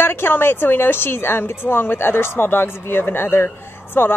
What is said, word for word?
Got a kennel mate, so we know she um, gets along with other small dogs if you have an other small dog.